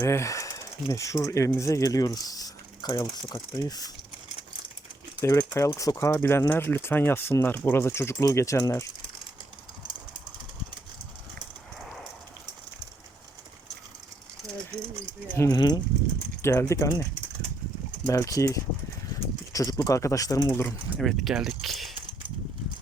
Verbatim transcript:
Ve meşhur evimize geliyoruz. Kayalık Sokak'tayız. Devrek Kayalık Sokağı bilenler lütfen yazsınlar. Burada çocukluğu geçenler. Hı hı. Geldik anne. Belki çocukluk arkadaşlarım olurum. Evet, geldik.